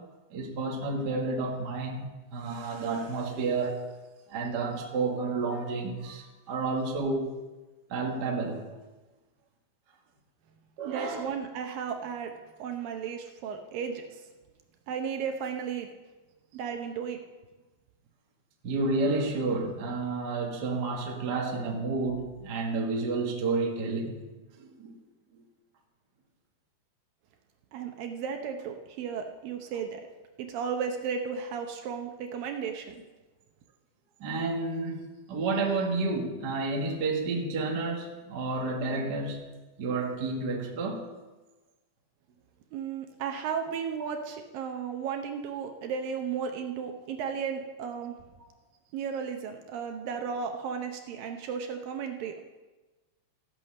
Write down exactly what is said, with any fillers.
is personal favorite of mine. Uh, the atmosphere and the unspoken longings are also palpable. That's one I have had on my list for ages. I need to finally dive into it. You really should. Uh, it's a masterclass in the mood and the visual storytelling. I'm excited to hear you say that. It's always great to have strong recommendation. And what about you? Uh, any specific genres or directors you are keen to explore? Mm, I have been watch, uh, wanting to delve more into Italian um, neuralism, uh, the raw honesty and social commentary.